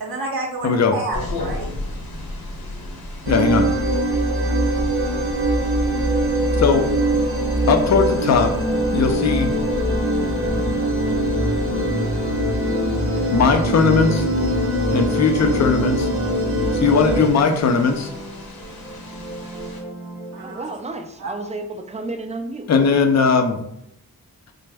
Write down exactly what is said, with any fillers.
And then I gotta go in the path, right? Yeah, hang on. So, up towards the top, you'll see my tournaments and future tournaments. So you want to do my tournaments. Wow, nice. I was able to come in and unmute. And then um,